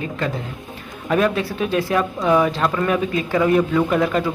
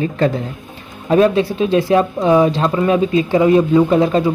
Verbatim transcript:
Click कर देना। अभी आप देख सकते हो जैसे आप जहाँ पर मैं अभी क्लिक कर रहा हूँ ये ब्लू कलर का जो